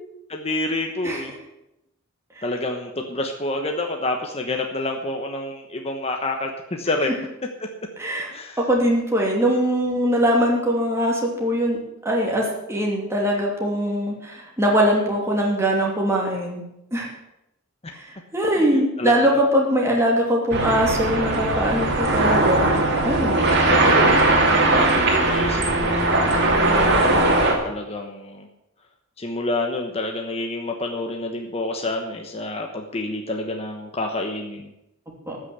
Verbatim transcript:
Kadiri po, eh. Talagang toothbrush po agad ako tapos naghanap na lang po ako ng ibang makakalkal sa ref. Ako din po, eh, nung nalaman kong aso po yun, ay as in talaga pong nawalan po ako ng ganang kumain. Ay, lalo Talagang kapag may alaga ka pong aso nakakaano po talaga, ay. Paano po iniisip ko talagang simula nun talagang nagiging mapanuri na din po ako sa ano, eh, sa pagpili talaga ng kakainin. Opo.